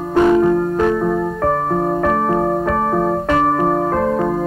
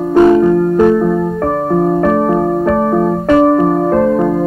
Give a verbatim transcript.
(no speech)